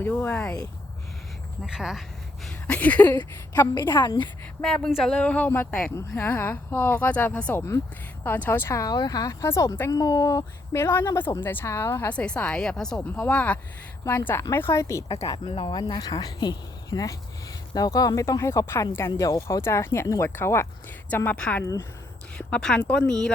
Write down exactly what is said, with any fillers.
ด้วยนะคะคือทำไม่ทันแม่เพิ่งจะเริ่มเข้ามาแต่งนะคะพ่อก็จะผสมตอนเช้าๆนะคะผสมแตงโมเมลอนต้องผสมแต่เช้านะคะสายๆอย่าผสมเพราะว่ามันจะไม่ค่อยติดอากาศมันร้อนนะคะเห็นไหมเราก็ไม่ต้องให้เขาพันกันเดี๋ยวเขาจะเนี่ยหนวดเขาอ่ะจะมาพันมาพันต้นนี้